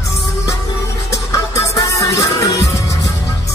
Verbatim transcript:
(no speech)